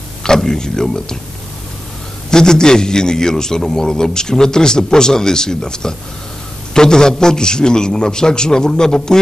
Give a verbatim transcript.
κάποιων χιλιόμετρων. Δείτε τι έχει γίνει γύρω στον νομό Ροδόπης και μετρήστε πόσα δις είναι αυτά. Τότε θα πω τους φίλους μου να ψάξουν να βρουν από πού